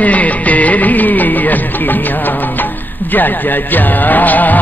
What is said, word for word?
तेरी अखियां जा जा जा।